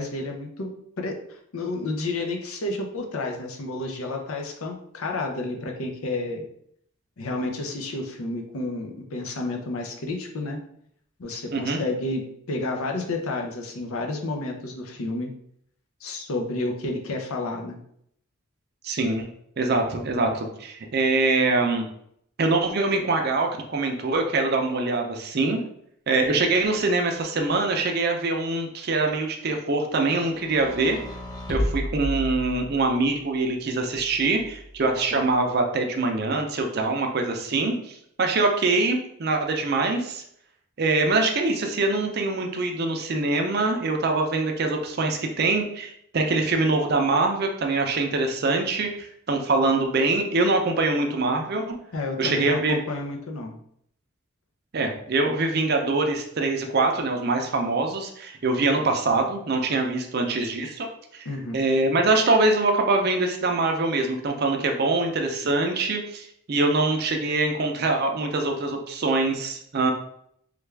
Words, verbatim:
ele é muito pre não não diria nem que seja por trás, né, a simbologia ela tá escancarada ali pra quem quer realmente assistir o filme com um pensamento mais crítico, né, você Uhum. consegue pegar vários detalhes, assim, vários momentos do filme, sobre o que ele quer falar, né. Sim, exato, exato. Eh, eu não vi Homem com H, que tu comentou, eu quero dar uma olhada sim. Eh, eu cheguei no cinema essa semana, eu cheguei a ver um que era meio de terror também, eu não queria ver. Eu fui com um, um amigo e ele quis assistir, que eu acho que chamava Até de Manhã, Till Dawn, uma coisa assim. Achei ok, nada demais. É, mas acho que é isso, assim, eu não tenho muito ido no cinema, eu tava vendo aqui as opções que tem. Tem aquele filme novo da Marvel, que também eu achei interessante, estão falando bem. Eu não acompanho muito Marvel, É, eu eu também cheguei a não ver. acompanho muito não. É, eu vi Vingadores três e quatro, né, os mais famosos. Eu vi ano passado, não tinha visto antes disso. Uhum. É, mas acho que talvez eu vou acabar vendo esse da Marvel mesmo, que estão falando que é bom, interessante, e eu não cheguei a encontrar muitas outras opções. ah,